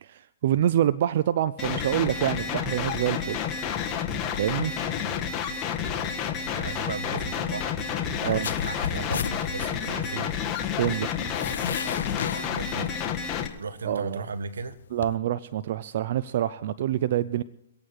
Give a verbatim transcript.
وبالنسبة للبحر طبعا فمش هقول لك، يعني البحر هناك زي الفل. فاهمني؟ انا بقى بص بصراحه اه. نفسي اسافر فين بقى؟ مطروح. رحت انت اه. مطروح قبل كده؟ لا انا ما رحتش مطروح الصراحة، نفسي اروح، ما تقول لي كده ايه الدنيا.